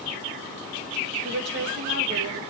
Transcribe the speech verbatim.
Retracing our route,